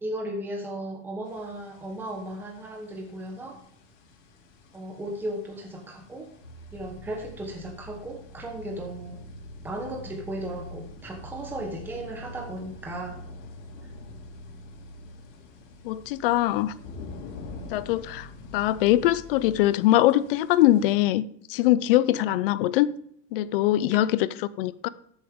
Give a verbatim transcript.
이거를 위해서 어마어마, 어마어마한 사람들이 모여서 어, 오디오도 제작하고 이런 그래픽도 제작하고 그런 게 너무 많은 것들이 보이더라고. 다 커서 이제 게임을 하다 보니까. 멋지다. 나도 나 메이플 스토리를 정말 어릴 때 해봤는데 지금 기억이 잘 안 나거든? 근데 너 이야기를 들어보니까